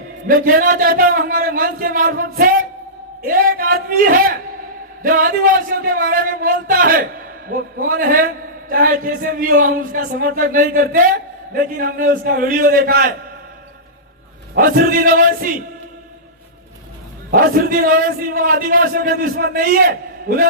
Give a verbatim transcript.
मैं कहना चाहता हूँ हमारे मंच के मार्फत से, एक आदमी है जो आदिवासियों के बारे में बोलता है, वो कौन है? चाहे कैसे भी हो, हम उसका समर्थक नहीं करते, लेकिन हमने उसका वीडियो देखा है। असरुद्दीन ओवैसी, असरुद्दीन ओवैसी वो आदिवासियों के दुश्मन नहीं है, उन्हें